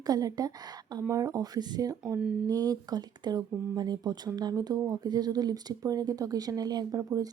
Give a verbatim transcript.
কালারটা আমার অফিসের অনেক কলিগদেরও মানে পছন্দ। আমি তো অফিসে শুধু লিপস্টিক পরি না, কিন্তু অকেশনালি একবার পরেছি